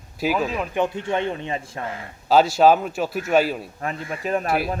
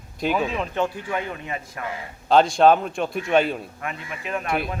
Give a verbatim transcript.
ਠੀਕ ਹੋ ਜੀ। ਹੁਣ ਚੌਥੀ ਚੁਆਈ ਹੋਣੀ ਅੱਜ ਸ਼ਾਮ ਨੂੰ। ਅੱਜ ਸ਼ਾਮ ਨੂੰ ਚੌਥੀ ਚੁਆਈ ਹੋਣੀ। ਹਾਂਜੀ ਬੱਚੇ ਦਾ ਨਾਮ